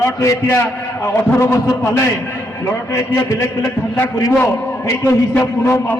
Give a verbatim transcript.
ল'ৰাটোৱে এতিয়া ওঠৰ বছৰ পালে ল'ৰাটোৱে এতিয়া বেলেগ বেলেগ ধান্দা কৰিব সেইটো হিচাপ কোনো